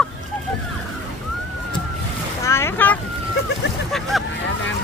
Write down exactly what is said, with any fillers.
ตายค่ะ